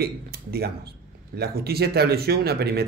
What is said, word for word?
Digamos, la justicia estableció una perimetral